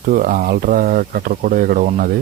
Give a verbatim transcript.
Ultra cutter కూడా ఇక్కడ ఉన్నది.